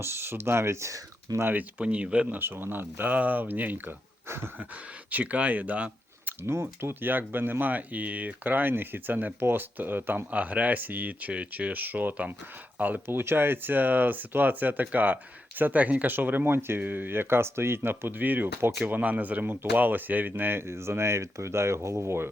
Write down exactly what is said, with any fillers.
Що навіть, навіть по ній видно, що вона давненько чекає, да? Ну, тут якби немає і крайних, і це не пост там агресії чи, чи що там. Але виходить, ситуація така. Ця техніка, що в ремонті, яка стоїть на подвір'ю, поки вона не зремонтувалась, я від неї, за неї відповідаю головою.